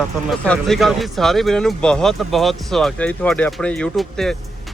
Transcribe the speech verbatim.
ਸਤਿ ਸ਼੍ਰੀ ਅਕਾਲ ਜੀ ਸਾਰੇ ਵੀਰਾਂ ਨੂੰ ਬਹੁਤ ਬਹੁਤ ਸਵਾਗਤ ਹੈ ਜੀ ਤੁਹਾਡੇ ਆਪਣੇ YouTube ਤੇ